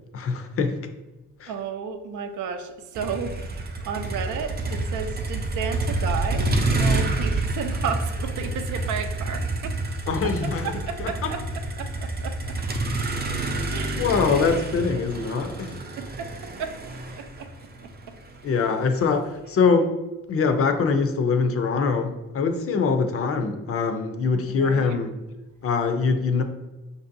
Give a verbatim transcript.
Like, Oh my gosh. So on Reddit, it says, did Santa die? No, he's in the hospital. He was hit by a car. oh my god. Wow, that's fitting, is it not? Yeah, I saw. So, yeah, back when I used to live in Toronto, I would see him all the time. Um, you would hear Really? him. Uh, you you know.